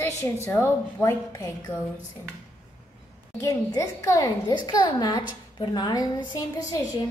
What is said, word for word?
position so white peg goes in. Again, this color and this color match, but not in the same position.